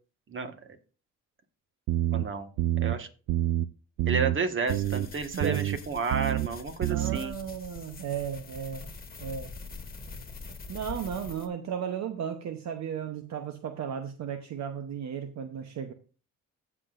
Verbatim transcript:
Não, ou não. Eu acho. Ele era do exército, tanto ele sabia mexer com arma, alguma coisa assim. Ah, é, é, é. Não, não, não. Ele trabalhou no banco, ele sabia onde estavam as papeladas, quando é que chegava o dinheiro, quando não chega.